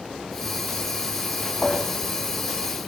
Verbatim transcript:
(no speech)